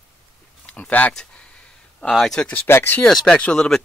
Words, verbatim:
In fact, uh, I took the specs here. Specs are a little bit